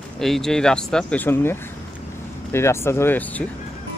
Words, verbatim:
এই যে রাস্তা পেছন দিয়ে এই রাস্তা ধরে এসেছি